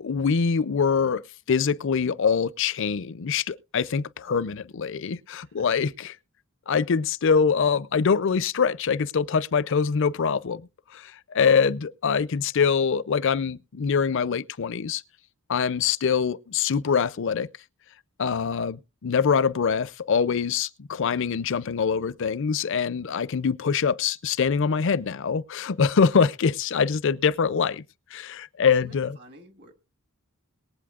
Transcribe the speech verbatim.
We were physically all changed, I think permanently. Like, I can still, um I don't really stretch, I can still touch my toes with no problem. And I can still like, I'm nearing my late twenties. I'm still super athletic, uh, never out of breath, always climbing and jumping all over things, and I can do push-ups standing on my head now. Like, it's I just a different life. Oh, And, isn't it uh funny? We're